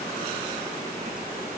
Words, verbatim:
(no speech)